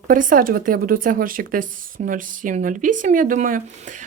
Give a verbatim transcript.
Пересаджувати я буду цей горщик десь нуль сім - нуль вісім, я думаю.